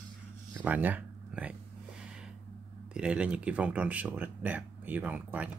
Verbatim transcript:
các bạn nhé. Này thì đây là những cái vòng tròn số rất đẹp, hy vọng qua những